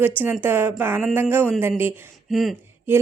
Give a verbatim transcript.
వచ్చినంత ఆనందంగా ఉందండి. ఇలా